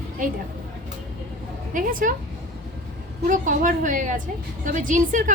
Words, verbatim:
এই দেখো, দেখেছো পুরো কভার হয়ে গেছে। তবে জিন্সের